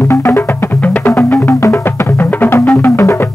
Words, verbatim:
(no speech)